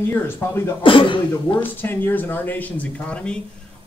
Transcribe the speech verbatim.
years, probably the arguably the worst ten years in our nation's economy,